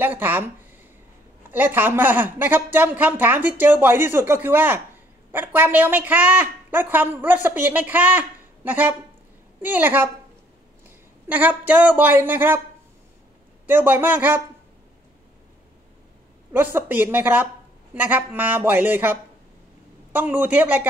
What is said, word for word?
แล้วก็ถามและถามมานะครับจำคำถามที่เจอบ่อยที่สุดก็คือว่าลดความเร็วไหมคะลดความลดสปีดไหมคะนะครับนี่แหละครับนะครับเจอบ่อยนะครับเจอบ่อยมากครับลดสปีดไหมครับนะครับมาบ่อยเลยครับต้องดูเทปรายการ